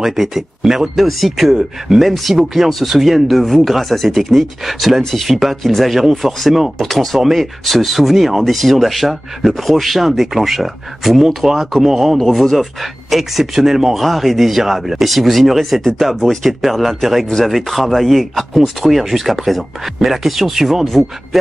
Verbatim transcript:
répéter. Mais retenez aussi que même si vos clients se souviennent de vous grâce à ces techniques, cela ne signifie pas qu'ils agiront forcément. Pour transformer ce souvenir en décision d'achat, le prochain déclencheur vous montrera comment rendre vos offres exceptionnellement rares et désirables. Et si vous ignorez cette étape, vous risquez de perdre l'intérêt que vous avez travaillé à construire jusqu'à présent. Mais la question suivante, vous